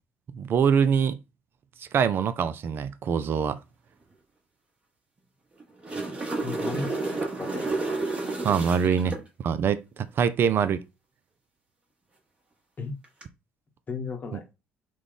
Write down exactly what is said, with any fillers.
ボールに近いものかもしれない、構造は。まあ、丸いね。まあ、だいたい大抵丸い。え全然わかんない。